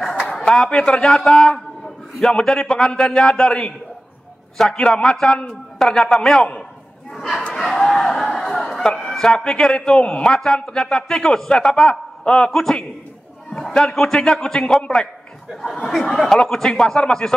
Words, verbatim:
Tapi ternyata yang menjadi pengantinnya dari Shakira macan ternyata meong. Ter saya pikir itu macan ternyata tikus, eh, apa? Uh, kucing. Dan kucingnya kucing komplek. Kalau kucing pasar masih